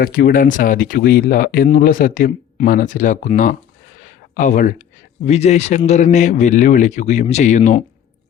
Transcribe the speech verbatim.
ഇറക്കിവിടാൻ സാധിക്കുകയില്ല എന്നുള്ള സത്യം മനസ്സിലാക്കുന്ന അവൾ വിജയ് ശങ്കറിനെ വെല്ലുവിളിക്കുകയും ചെയ്യുന്നു.